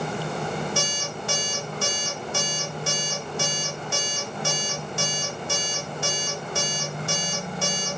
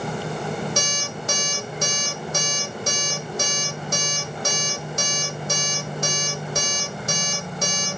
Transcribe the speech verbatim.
(no speech)